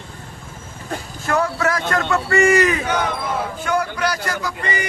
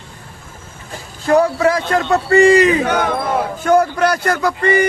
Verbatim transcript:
ਸ਼ੌਕ ਪ੍ਰੈਸ਼ਰ ਪੱਪੀ, ਸ਼ੌਕ ਪ੍ਰੈਸ਼ਰ ਪੱਪੀ।